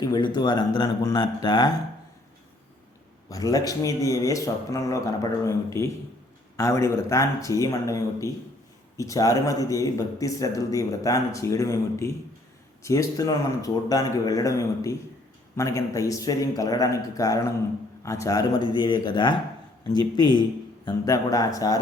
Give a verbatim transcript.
వెళుతూ వారందరూ అనుకున్నట్ట, వరలక్ష్మీదేవి స్వప్నంలో కనపడడం ఏమిటి, ఆవిడ వ్రతాన్ని చేయమండం ఏమిటి, ఈ చారుమతి దేవి భక్తి శ్రద్ధలతో ఈ వ్రతాన్ని చేయడం ఏమిటి, చేస్తున్న మనం చూడడానికి వెళ్ళడం ఏమిటి, మనకింత ఐశ్వర్యం కలగడానికి కారణం ఆ చారుమతి దేవే కదా అని చెప్పి అంతా కూడా ఆ చారు